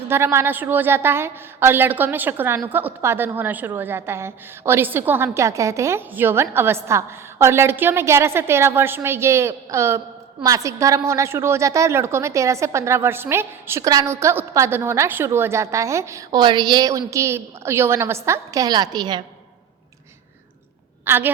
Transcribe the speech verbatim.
धर्म आना शुरू हो जाता है और लड़कों में शुक्राणु का उत्पादन होना शुरू हो जाता है और इसी को हम क्या कहते हैं, यौवन अवस्था। और लड़कियों में ग्यारह से तेरह वर्ष में ये आ, मासिक धर्म होना शुरू हो जाता है, लड़कों में तेरह से पंद्रह वर्ष में शुक्राणु का उत्पादन होना शुरू हो जाता है और ये उनकी यौवन अवस्था कहलाती है। आगे